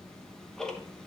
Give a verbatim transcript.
(no speech)